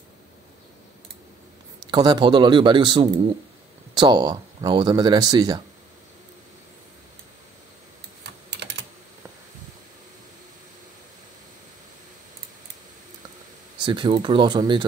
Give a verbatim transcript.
刚才跑到了六百六十五兆啊，然后咱们再来试一下。C P U 不知道说没整。